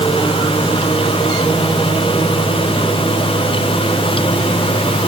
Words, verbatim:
(no speech)